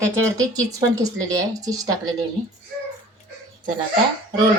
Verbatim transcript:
त्याच्यावरती चीज पण किसलेली आहे, चीज टाकलेली आहे मी. चला आता रोल